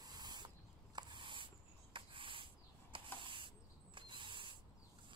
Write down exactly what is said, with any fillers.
(no speech)